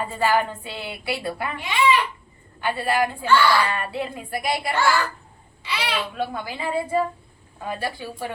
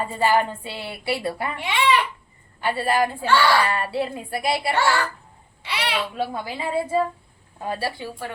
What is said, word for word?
આજે જવાનું છે કહી દો કા આજે જવાનું છે મારા દેરની સગાઈ કરવા તો બ્લોગમાં બન્યા રહેજો દક્ષ ઉપર